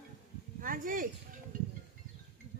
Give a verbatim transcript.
हाँ जी